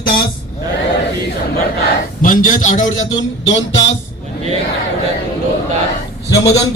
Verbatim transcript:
तास म्हणजेच आठवड्यातून दोन तास श्रमदान